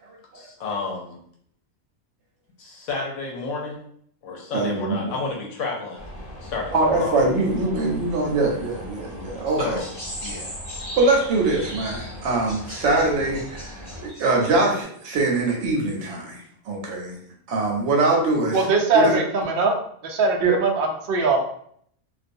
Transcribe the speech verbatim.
um, Saturday morning or Sunday morning. I'm going to be traveling. Starting oh, that's right. You, you, you know, yeah, yeah, yeah, yeah. Okay. So, yeah. Well, let's do this, man. Um, Saturday, uh, Josh said in the evening time. Okay. Um, what I'll do is. Well, this Saturday yeah. coming up, this Saturday coming up, I'm free all.